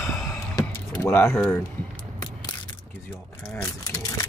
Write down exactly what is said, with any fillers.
From what I heard, gives you all kinds of games.